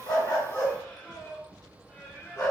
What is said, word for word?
(no speech)